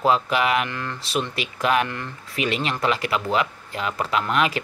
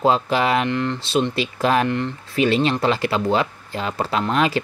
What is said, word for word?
aku akan suntikan filling yang telah kita buat. Ya, pertama kita